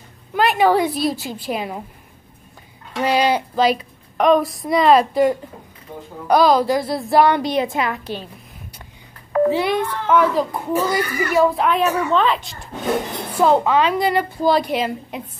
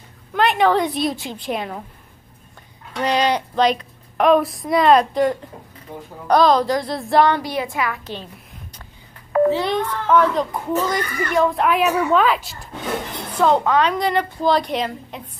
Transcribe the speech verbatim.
might know his YouTube channel. Where, like, oh snap, there, oh, there's a zombie attacking. These are the coolest videos I ever watched. So I'm gonna plug him and